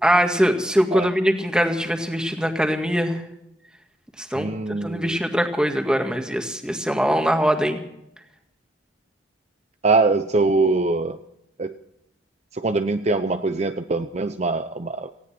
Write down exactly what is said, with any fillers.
Ah, se, o- se o condomínio aqui em casa tivesse investido na academia, eles estão tentando investir em Hum, outra coisa agora, mas ia, ia ser uma mão na roda, hein? ah, seu, é, seu condomínio tem alguma coisinha, tem pelo menos uma, uma